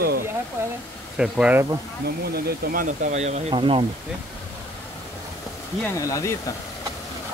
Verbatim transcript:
Se puede, pues. No, mundo de tomando estaba allá abajito. Ah, no, hombre. ¿Sí? Y en heladita.